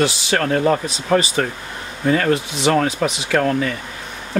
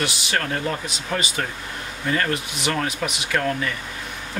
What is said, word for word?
just sit on there like it's supposed to. I mean, it was designed, it's supposed to go on there.